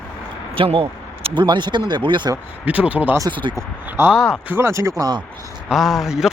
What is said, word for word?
그냥 뭐 물 많이 샜겠는데 모르겠어요. 밑으로 도로 나왔을 수도 있고. 아, 그걸 안 챙겼구나. 아, 이렇다.